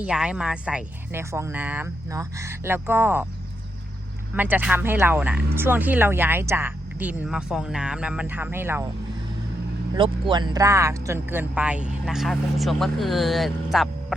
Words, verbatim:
ย้ายมาใส่ในฟองน้ำเนาะแล้วก็มันจะทำให้เรานะช่วงที่เราย้ายจากดินมาฟองน้ำนะมันทำให้เรารบกวนรากจนเกินไปนะคะคุณผู้ชมก็คือจับ